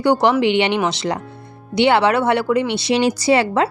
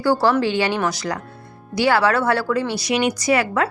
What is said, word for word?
থেকেও কম বিরিয়ানি মশলা দিয়ে আবারও ভালো করে মিশিয়ে নিচ্ছে একবার।